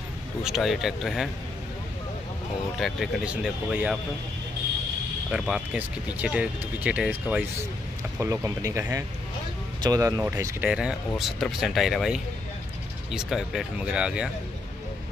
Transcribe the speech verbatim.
To star ये tractor है। और ट्रैक्टर की कंडीशन देखो भाई आप। अगर बात करें इसके पीछे टायर, तो पीछे टायर इसका वाइस अपोलो कंपनी का है। चौदह नौ अट्ठाईस के टायर हैं और सत्तर परसेंट टायर है भाई। इसका प्लेटफॉर्म वगैरह आ गया।